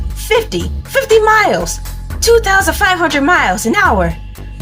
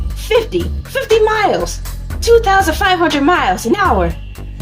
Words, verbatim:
fifty, fifty miles, two thousand five hundred miles an hour.